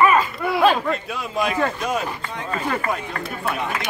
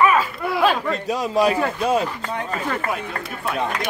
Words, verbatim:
Ah! You're done, Mike. You're done. All right, good fight, Dylan. Good fight.